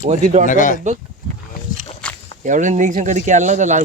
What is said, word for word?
वरती डॉट बघ. एवढं निरीक्षण कधी केलं नव्हतं लहान